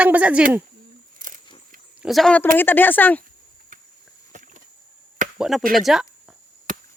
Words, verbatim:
tang basa Jin. Unsa ang natmangita diha sang? Wa na pila ja.